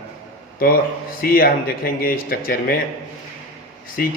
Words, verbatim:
तो सी हम देखेंगे स्ट्रक्चर में, सी